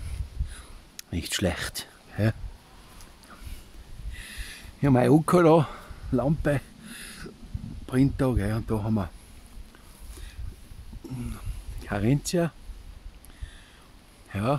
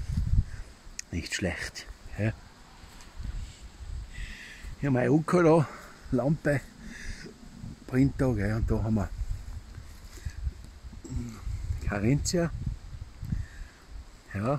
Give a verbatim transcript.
Nicht schlecht. Ja. Hier haben wir eine Okolo-Lampe, Printer, gell, und da haben wir Carentia. Ja,